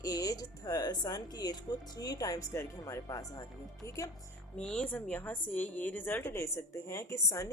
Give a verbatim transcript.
As सन की as को three times करके हमारे पास आ रही है। ठीक है, मीन्स हम यहाँ से ये रिजल्ट ले सकते हैं कि सन